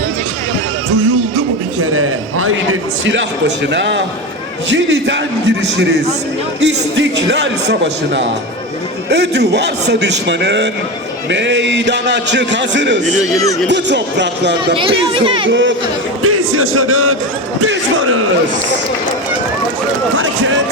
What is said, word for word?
Duyuldu mu bir kere? Haydi silah başına, yeniden girişiriz İstiklal Savaşı'na. Ödü varsa düşmanın, meydana çık hazırız. Geliyor, geliyor, geliyor. Bu topraklarda biz doğduk, biz yaşadık, biz varız. Hareket.